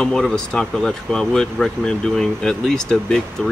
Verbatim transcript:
Somewhat of a stock electrical. I would recommend doing at least a big three